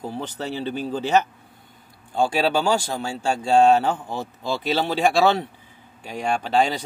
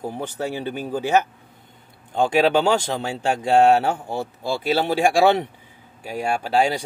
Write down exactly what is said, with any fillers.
Kumusta yung Domingo diha? Okay ra ba mo? So main tag uh, no? Okay lang mo diha karon. Kaya padayon na sa